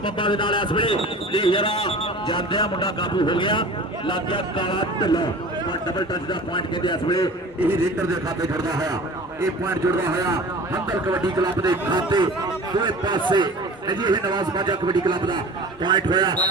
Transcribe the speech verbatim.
ਪੱਪਾ ਦੇ ਨਾਲ ਇਸ ਵੇਲੇ ਤੇ ਯਾਰਾ ਜਾਂਦਿਆਂ ਮੁੰਡਾ ਕਾਬੂ ਹੋ ਗਿਆ, ਲੱਗ ਗਿਆ ਕਾਲਾ ਢਿੱਲੋਂ। ਡਬਲ ਟੱਚ ਦਾ ਪੁਆਇੰਟ ਕਹਿੰਦੇ ਇਸ ਵੇਲੇ ਇਹ ਰੇਡਰ ਦੇ ਖਾਤੇ ਜੁੜਦਾ ਹੋਇਆ, ਇਹ ਪੁਆਇੰਟ ਜੁੜਦਾ ਹੋਇਆ ਹੰਦਲ ਕਬੱਡੀ ਕਲੱਬ ਦੇ ਖਾਤੇ ਦੋਵੇਂ ਪਾਸੇ। ਜੀ ਇਹ ਨਵਾਜ਼ ਬਾਜਾ ਕਬੱਡੀ ਕਲੱਬ ਦਾ ਪੁਆਇੰਟ ਹੋਇਆ।